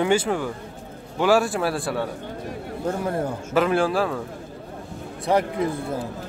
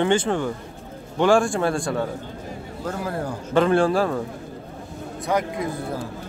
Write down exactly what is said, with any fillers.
yigirma besh mi bu? Bo'larichi maydachalari? bir million. bir milliondanmi? sakkiz yuzdan.